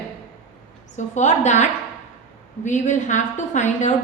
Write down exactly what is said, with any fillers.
So for that we will have to find out